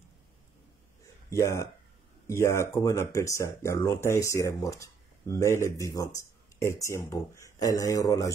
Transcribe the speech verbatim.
Il y a, il y a, comment on appelle ça? Il y a longtemps, elle serait morte. Mais elle est vivante. Elle tient bon. Elle a un rôle à